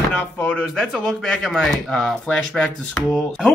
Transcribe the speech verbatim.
enough photos. That's a look back at my uh, flashback to school. I hope